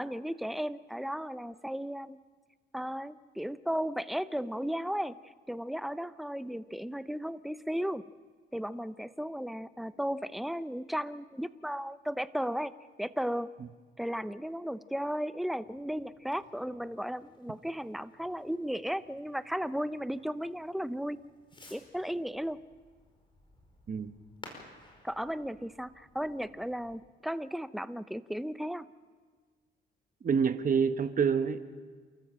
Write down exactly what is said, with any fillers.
những cái trẻ em ở đó, gọi là, xây, ơ, kiểu, tô vẽ trường mẫu giáo ấy, trường mẫu giáo ở đó hơi điều kiện hơi thiếu thốn một tí xíu, thì bọn mình sẽ xuống, gọi là, ờ, tô vẽ những tranh giúp, ơ tô vẽ tường ấy, vẽ tường, Ừm. rồi làm những cái món đồ chơi, ý là cũng đi nhặt rác, rồi mình, gọi là, một cái hành động khá là ý nghĩa, kiểu, nhưng mà khá là vui, nhưng mà đi chung với nhau rất là vui, kiểu, rất là ý nghĩa luôn. Ừm. Còn ở bên Nhật thì sao? Ở bên Nhật, gọi là, có những cái hoạt động nào kiểu kiểu như thế hông? Bên Nhật thì trong trường ấy